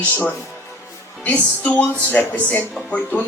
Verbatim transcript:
These tools represent opportunities